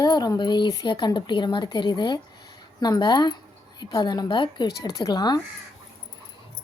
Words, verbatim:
ரொம்பவே ஈஸியாக கண்டுபிடிக்கிற மாதிரி தெரியுது. நம்ம இப்போ அதை நம்ம கிழிச்சு எடுத்துக்கலாம்.